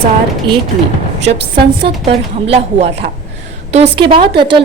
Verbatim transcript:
दो हज़ार एक में जब संसद पर हमला हुआ था तो उसके बाद अटल